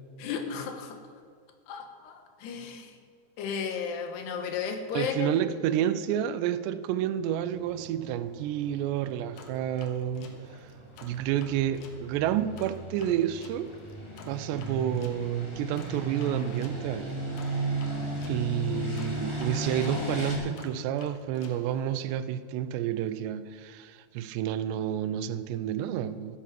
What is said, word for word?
Eh, bueno, pero Al después, final la experiencia de estar comiendo algo así tranquilo, relajado. Yo creo que gran parte de eso pasa por qué tanto ruido de ambiente hay. Y, y si hay dos parlantes cruzados poniendo dos músicas distintas, yo creo que a- al final no, no se entiende nada.